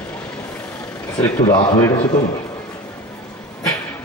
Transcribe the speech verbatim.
একটু রাত হয়ে গেছে তো,